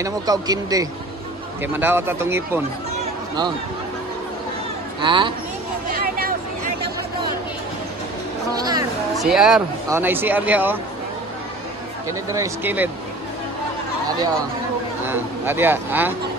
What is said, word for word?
Namo kau kindi. Kay madawat atong ipon. No. Ha? C R. Oh, nay C R dia oh. Kini dire skillet. Adia oh. Ah, adia, ha?